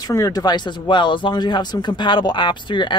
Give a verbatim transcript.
from your device as well, as long as you have some compatible apps through your